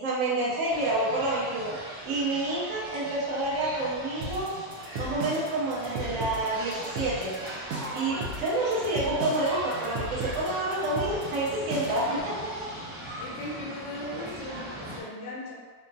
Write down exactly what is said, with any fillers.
También de serie, voy por la avenida. Y mi hija empezó a verla conmigo más o menos como desde la diecisiete. Y yo no sé si es un poco de uno, pero que se ponga a verla conmigo, ahí se sienta.